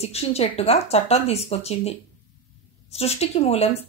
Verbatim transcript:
శిక్షించేట్టుగా చట్టం తీసుకొచ్చింది. సృష్టికి మూలం